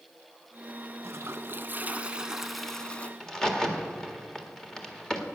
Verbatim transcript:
(no speech)